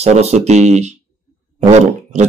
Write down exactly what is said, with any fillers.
सरस्वती ಅವರು